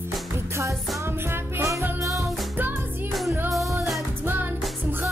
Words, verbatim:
because I'm happy.